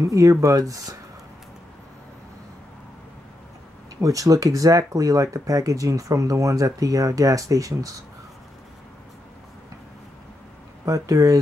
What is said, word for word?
earbuds, which look exactly like the packaging from the ones at the uh, gas stations, but there is